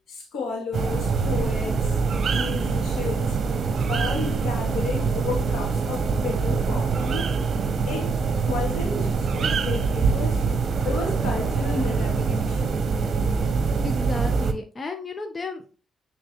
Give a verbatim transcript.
Scholars, poets, musicians, all gathering over cups of bitter coffee. It wasn't just debate, it was, it was cultural revolution. Exactly. And you know, there